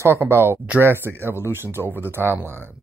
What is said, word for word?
talking about drastic evolutions over the timeline.